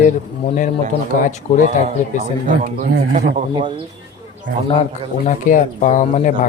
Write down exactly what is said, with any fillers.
মনের মতন কাজ করে তারপরে পেশেন্ট ওনার ওনাকে মানে